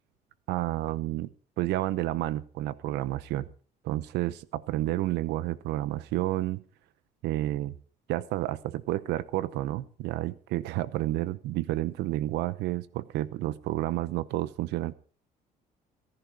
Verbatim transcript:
am, pues ya van de la mano con la programación. Entonces, aprender un lenguaje de programación, eh, ya hasta, hasta se puede quedar corto, ¿no? Ya hay que aprender diferentes lenguajes porque los programas no todos funcionan